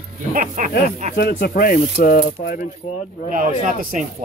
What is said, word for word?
Yeah, it's, a, it's a frame. It's a five inch quad, right? No, it's not the same quad.